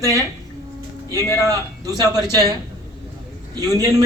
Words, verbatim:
हैं। ये मेरा दूसरा परिचय है यूनियन में।